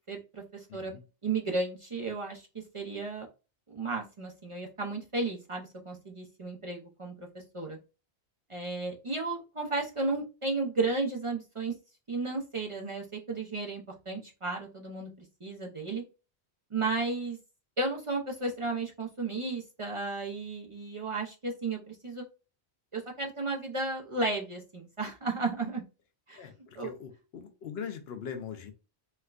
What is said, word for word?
Ser professora Uhum. imigrante, eu acho que seria o máximo, assim, eu ia ficar muito feliz, sabe, se eu conseguisse um emprego como professora. Eh, e eu confesso que eu não tenho grandes ambições financeiras, né, eu sei que o dinheiro é importante, claro, todo mundo precisa dele, mas eu não sou uma pessoa extremamente consumista, e e eu acho que, assim, eu preciso eu só quero ter uma vida leve, assim, sabe. É, porque O o o o grande problema hoje